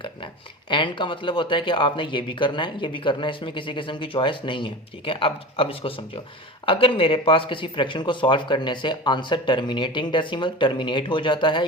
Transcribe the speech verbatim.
करना है। एंड का मतलब होता है कि आपने ये भी करना है, ये भी करना है, इसमें किसी किस्म की चॉइस नहीं है, ठीक है। अब अब इसको समझो, अगर मेरे पास किसी फ्रैक्शन को सॉल्व करने से आंसर टर्मिनेटिंग डेसिमल टर्मिनेट हो जाता है